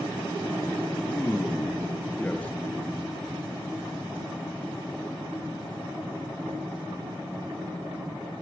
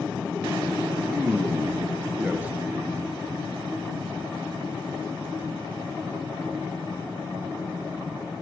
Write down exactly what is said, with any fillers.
Mm, yes.